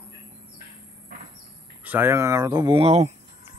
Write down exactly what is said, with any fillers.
Sayang ang ano to, bunga oh.